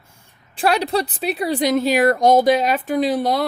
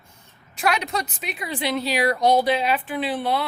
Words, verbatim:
tried to put speakers in here all day afternoon long.